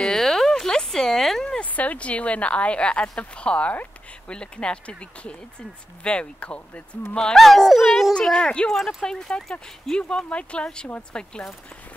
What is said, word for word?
Listen, Soju and I are at the park. We're looking after the kids, and it's very cold. It's minus twenty. You want to play with that dog? You want my glove? She wants my glove.